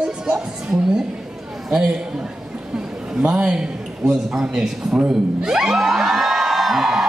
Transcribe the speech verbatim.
Hey, mine was on this cruise.